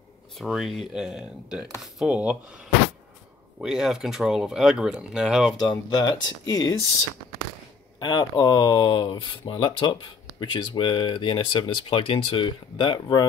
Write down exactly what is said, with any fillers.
three and deck four, we have control of Algorithm. Now how I've done that is out of my laptop, which is where the N S seven is plugged into. That runs